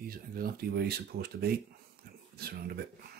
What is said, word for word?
He's exactly where he's supposed to be. Move this around a bit.